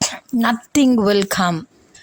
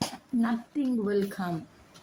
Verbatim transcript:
nothing will come.